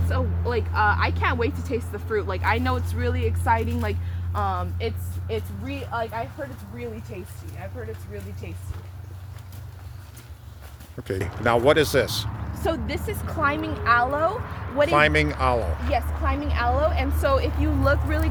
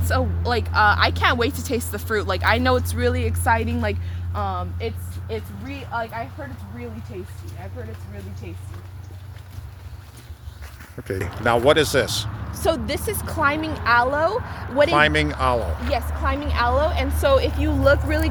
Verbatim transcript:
So like uh, I can't wait to taste the fruit. Like I know it's really exciting. Like um, it's it's re like I heard it's really tasty. I've heard it's really tasty. Okay, now what is this? So this is climbing aloe. What climbing aloe. Yes, climbing aloe. And so if you look really